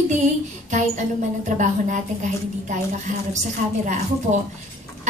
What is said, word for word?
Day, kahit ano man ang trabaho natin, kahit hindi tayo nakaharap sa camera, ako po,